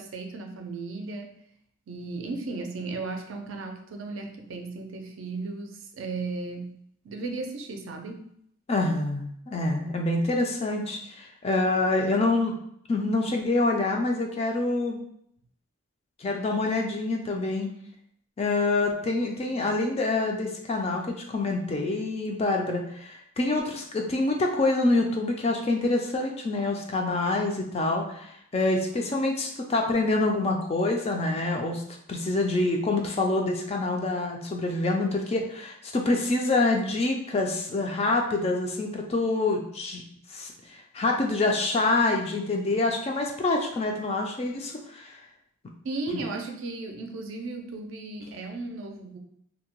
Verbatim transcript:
aceito na família. E, enfim, assim, eu acho que é um canal que toda mulher que pensa em ter filhos é, deveria assistir, sabe? Aham, é, é bem interessante. Ah, eu não, não cheguei a olhar, mas eu quero, quero dar uma olhadinha também. Ah, tem, tem, além da- desse canal que eu te comentei, Bárbara, tem outros, tem muita coisa no YouTube que eu acho que é interessante, né? Os canais e tal. Eh, especialmente se tu tá aprendendo alguma coisa, né? Ou se tu precisa de, como tu falou desse canal da de Sobrevivendo na Turquia, se tu precisa dicas eh, rápidas, assim, para tu de- rápido de achar e de entender, acho que é mais prático, né? Tu não acha isso? Sim, eu acho que, inclusive, o YouTube é um novo